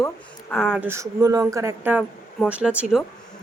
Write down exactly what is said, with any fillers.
আর শুকনো লঙ্কার একটা মশলা ছিল,